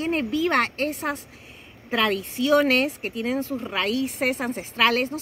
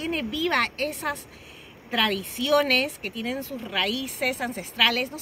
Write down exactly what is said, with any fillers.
Tiene viva esas tradiciones que tienen sus raíces ancestrales, no